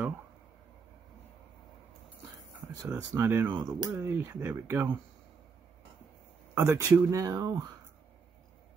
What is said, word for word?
All right, so that's not in all the way. There we go. Other two now.